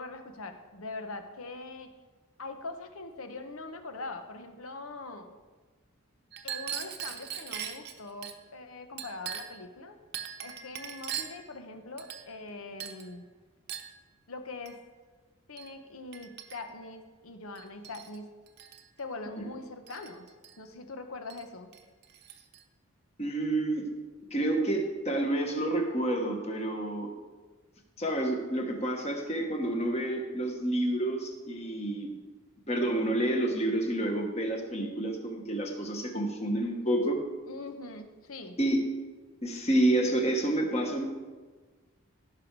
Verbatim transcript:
vuelvo a escuchar, de verdad que hay cosas que en serio no me acordaba. Por ejemplo, en uno de los cambios que no me gustó eh, comparado a la película, es que en Mockingjay, por ejemplo, eh, lo que es Finnick y Katniss y Joanna y Katniss se vuelven muy cercanos. No sé si tú recuerdas eso. Mm, creo que tal vez lo recuerdo, pero, ¿sabes? Lo que pasa es que cuando uno ve los libros y, perdón, uno lee los libros y luego ve las películas, como que las cosas se confunden un poco. Uh-huh, sí. Y sí, eso, eso me pasa